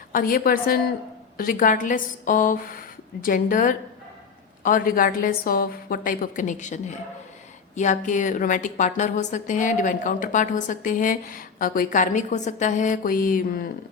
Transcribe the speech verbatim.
और ये person regardless of gender और regardless of what type of connection है, ये आपके रोमांटिक पार्टनर हो सकते हैं, डिवाइन काउंटर पार्ट हो सकते हैं, कोई कार्मिक हो सकता है, कोई